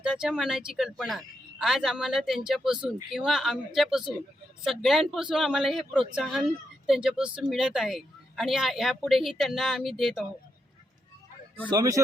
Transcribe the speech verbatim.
स्वतःच्या मनाची कल्पना आज आम्हाला त्यांच्यापासून किंवा आमच्यापासून सगळ्यांपासून आम्हाला हे प्रोत्साहन त्यांच्यापासून मिळत आहे आणि ह्यापुढेही त्यांना आम्ही देत आहोत.